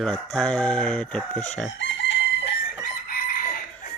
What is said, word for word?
Latay, the fish.